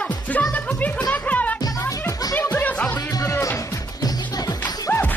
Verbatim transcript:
Şu anda kapıyı kadar karar verdim. Kapıyı mı kırıyorsun? Kapıyı kırıyorum.